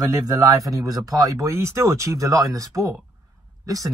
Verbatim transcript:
lived the life and he was a party boy. He still achieved a lot in the sport. Listen,